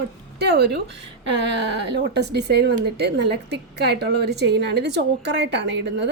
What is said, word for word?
ഒറ്റ ഒരു lotus design വന്നിട്ട് നല്ല തിക്കായിട്ടുള്ള ഒരു ചെയിനാണ്. ഇത് ചോക്കറായിട്ടാണ് ഇടുന്നത്.